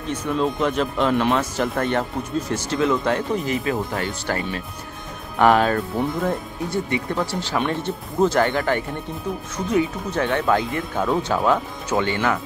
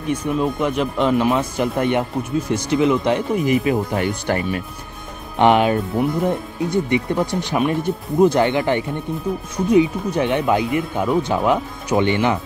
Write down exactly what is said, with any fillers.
इस्लाम का जब नमाज चलता है या कुछ भी फेस्टिवल होता है तो यहीं पे होता है उस टाइम में। আর বন্ধুরা এই যে দেখতে পাচ্ছেন সামনের যে পুরো জায়গাটা, এখানে কিন্তু শুধু এইটুকু জায়গায় বাইরের কারো যাওয়া চলে না।